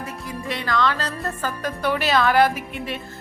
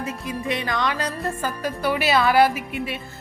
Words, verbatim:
ஆராதிக்கின்றேன், ஆனந்த சத்தத்தோட ஆராதிக்கின்றேன்.